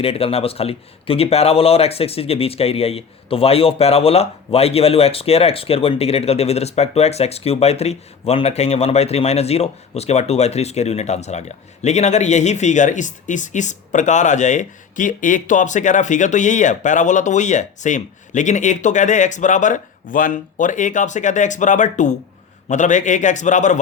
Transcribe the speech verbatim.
Integrate करना है बस खाली, क्योंकि पैराबोला और एक्स एक्सिस के बीच का एरिया ये, तो वाई ऑफ पैराबोला, वाई की वैल्यू एक्स स्क्वायर है, एक्स स्क्वायर को इंटीग्रेट कर दिया with respect to x, x cube by three, one रखेंगे one by three minus zero, उसके बाद two by three square unit answer आ गया। लेकिन अगर यही फिगर इस इस इस प्रकार आ जाए कि एक तो आपसे कह रहा है फिगर तो यही है, पैराबोला तो वही है सेम, लेकिन एक तो कह दे एक्स बराबर वन और एक आपसे कहते हैं एक्स बराबर टू, मतलब एक एक एक्स बराबर